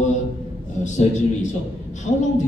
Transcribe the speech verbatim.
uh, surgery. So how long do